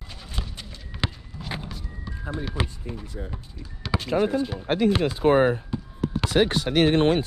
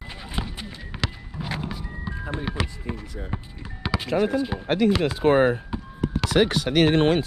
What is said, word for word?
How many points do you think he's gonna? Jonathan? I think he's gonna score six. I think he's gonna win